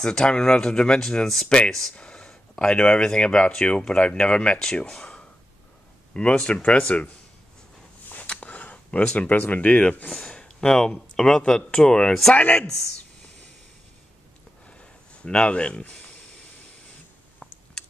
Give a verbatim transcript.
It's a time and relative dimension in space. I know everything about you, but I've never met you. Most impressive. Most impressive indeed. Now, about that tour... Silence! Now then.